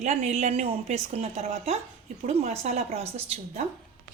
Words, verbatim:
ఇలా నీళ్ళన్నీ వంపేసుకున్న తర్వాత ఇప్పుడు మసాలా ప్రాసెస్ చూద్దాం.